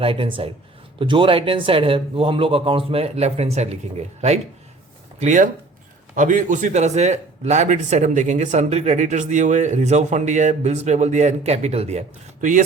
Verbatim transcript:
Right hand side. तो जो right hand side है वो हम लोग अकाउंट्स में लेफ्ट हैंड साइड लिखेंगे, राइट, क्लियर। अभी उसी तरह से लायबिलिटी साइड हम देखेंगे, सन्ड्री क्रेडिटर्स दिए हुए, रिजर्व फंड दिया है, बिल्स पेबल दिया है, कैपिटल दिया है। तो ये